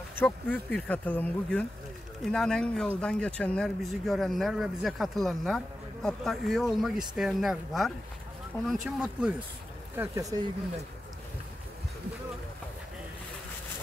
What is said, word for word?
Çok büyük bir katılım bugün. İnanın yoldan geçenler, bizi görenler ve bize katılanlar, hatta üye olmak isteyenler var. Onun için mutluyuz. Herkese iyi günler.